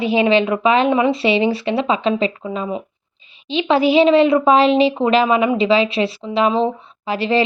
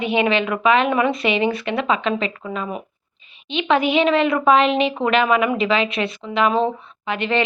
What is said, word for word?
పదిహేను వేల రూపాయలను మనం సేవింగ్స్ కింద పక్కన పెట్టుకున్నాము. ఈ పదిహేను వేల రూపాయలని కూడా మనం డివైడ్ చేసుకుందాము. పదివేలు